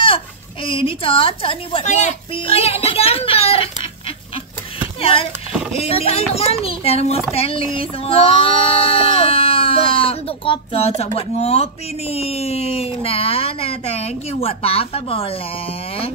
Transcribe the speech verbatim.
Eh, ini cocok nih buat kayak, kopi. Kayak di gambar. Ya, ini termos stainless. Wow. wow. Buat untuk kopi. Cocok buat ngopi nih. Nah, nah, thank you buat papa boleh.